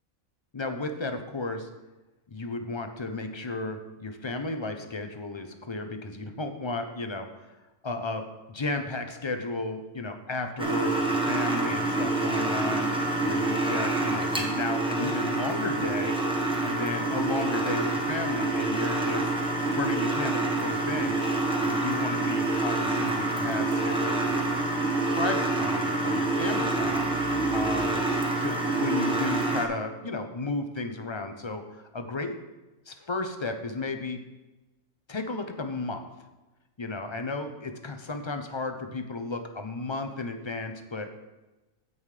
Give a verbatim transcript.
Now, with that, of course, you would want to make sure your family life schedule is clear because you don't want, you know, a, a jam-packed schedule, you know, after work with your family and stuff going on where you've got, you know, now an even longer day and then a longer day with your family and you're just burning the candle before the finish. You want to be cognizant that you have your private time or your family time um, to, when you do try to, you know, move things around. So a great first step is maybe take a look at the month. You know, I know it's ki- sometimes hard for people to look a month in advance, but